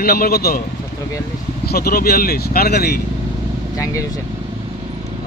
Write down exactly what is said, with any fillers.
Number কত? সতেরো বিয়াল্লিশ। সতেরো বিয়াল্লিশ কার গাড়ি? জাহাঙ্গীর হোসেন।